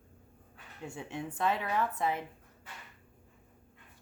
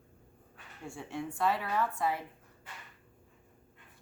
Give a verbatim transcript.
Is it inside or outside?